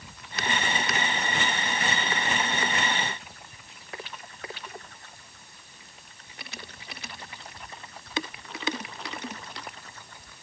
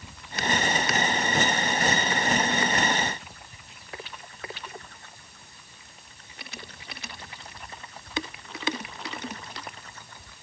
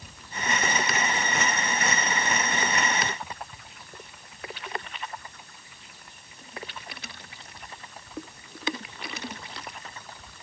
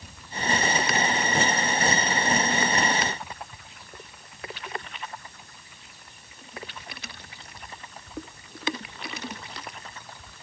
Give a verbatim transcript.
(no speech)